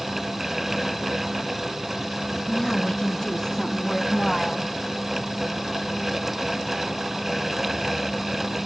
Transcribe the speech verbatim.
Now we can do something worthwhile.